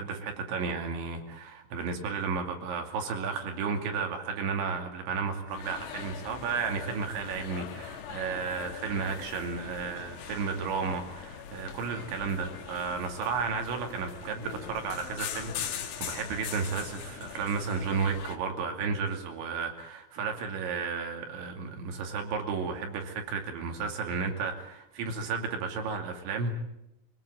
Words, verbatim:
ده في حتة تانية يعني. أنا بالنسبة لي لما ببقى فاصل لآخر اليوم كده بحتاج إن أنا قبل ما أنام أتفرج لي على فيلم، سواء بقى يعني فيلم خيال علمي، آه، فيلم أكشن، آه، فيلم دراما، آه، كل الكلام ده. فأنا الصراحة يعني عايز أقول لك أنا بجد بتفرج على كذا فيلم، وبحب جدا سلاسل أفلام مثلا جون ويك وبرضه افنجرز وفلافل، آه، آه، مسلسلات برضه. بحب فكرة المسلسل إن أنت في مسلسلات بتبقى شبه الأفلام